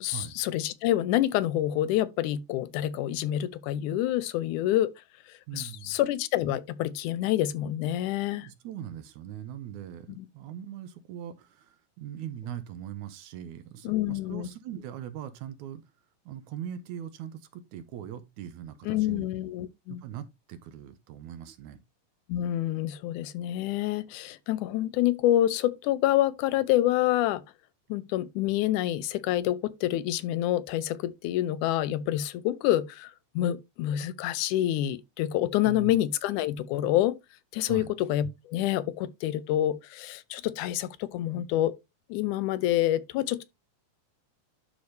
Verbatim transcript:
はい。それ自体は何かの方法でやっぱりこう誰かをいじめるとかいう、そういう、うん。それ自体はやっぱり消えないですもんね。そうなんですよね。なんで、うん。あんまりそこは、うん、意味ないと思いますし、うすま、それをん。するんであれば、ちゃんとあのコミュニティをちゃんと作っていこうよっていう風なうん形にうんうん。やっぱりなってくると思いますね。うーん、そうですね。なんかほんとにこう外側からでは、ほんと見えない世界で起こってるいじめの対策っていうのが、やっぱりすごくむ難しいというか、大人の目うん。につかないところで、そういうはい。ことがやっぱりね、起こっていると、ちょっと対策とかもほんと、今までとはちょっと